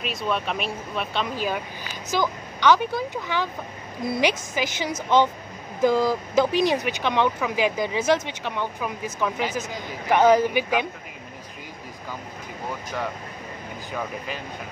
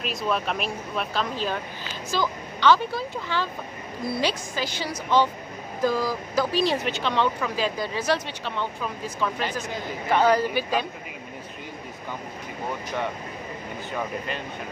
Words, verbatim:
who are coming, who have come here. So are we going to have next sessions of the the opinions which come out from there, the results which come out from these conferences uh, with them? The ministries, this comes to the both uh, Ministry of Defence and